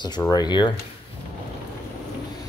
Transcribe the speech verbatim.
Since we're right here,